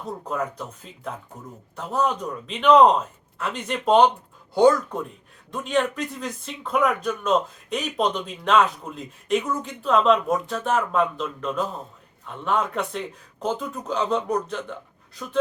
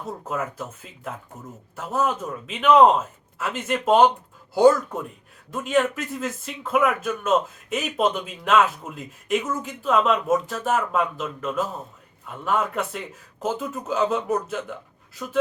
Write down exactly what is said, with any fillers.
আমল করার তৌফিক দান করুক। তাওয়াদু, বিনয়। আমি যে পদ হোল্ড করি দুনিয়ার পৃথিবীর শৃঙ্খলার জন্য, এই পদবিন্যাসগুলি এগুলো কিন্তু আমার মর্যাদার মানদণ্ড নয়। আল্লাহর কাছে কতটুকু আমার মর্যাদা।